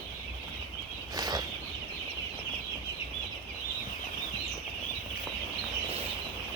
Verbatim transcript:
(no speech)